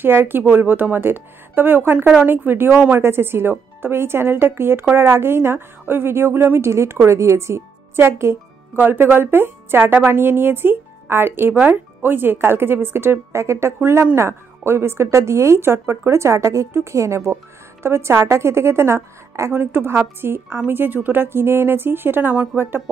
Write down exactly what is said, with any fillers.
সে আর কি বলবো তোমাদের। তবে ওখানকার অনেক ভিডিও আমার কাছে ছিল, তবে এই চ্যানেলটা ক্রিয়েট করার আগেই না ওই ভিডিওগুলো আমি ডিলিট করে দিয়েছি। যাকগে, গল্পে গল্পে চাটা বানিয়ে নিয়েছি, আর এবার ওই যে কালকে যে বিস্কুটের প্যাকেটটা খুললাম না, ওই বিস্কুটটা দিয়েই চটপট করে চাটাকে একটু খেয়ে নেব। তবে চাটা খেতে খেতে না এখন একটু ভাবছি, আমি যে জুতোটা কিনে এনেছি সেটা না আমার খুব একটা